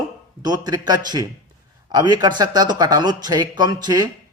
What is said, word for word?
दो त्रिक का छः। अब ये कट सकता है तो कटा लो, छः एक कम छः,